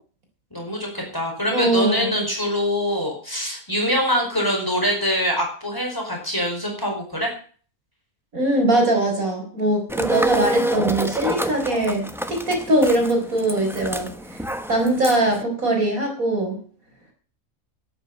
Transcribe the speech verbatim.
너무 좋겠다. 그러면 어, 너네는 주로 유명한 그런 노래들 악보해서 같이 연습하고 그래? 음, 맞아, 맞아. 뭐, 그, 너가 말했던 뭐, 시니카겔, 틱택톡 이런 것도 이제 막, 남자 보컬이 하고,